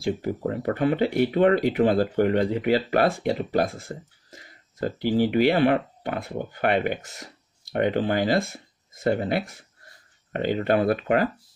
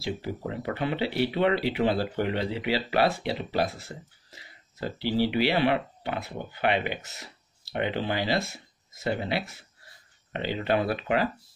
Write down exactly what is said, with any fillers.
যোগ বিয়োগ কৰিম প্ৰথমতে এইটো আৰু এইটোৰ মাজত কৰিলো যেহেতু ইয়াত প্লাস ইয়াতো প্লাস আছে সো তিনি দুই আমাৰ পাঁচ হ'ব five x আৰু এটো minus seven x আৰু এই দুটা মাজত কৰা